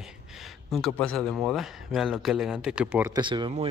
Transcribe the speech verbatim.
nunca pasa de moda. Vean lo que elegante, que porte, se ve muy